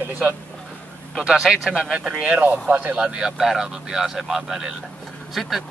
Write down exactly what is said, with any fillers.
Eli se on tuota seitsemän metriä ero Pasilan ja Päärautatiasemaan välillä. Sitten